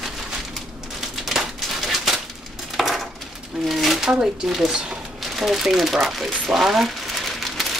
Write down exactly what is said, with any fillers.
And then probably do this whole thing of broccoli slaw.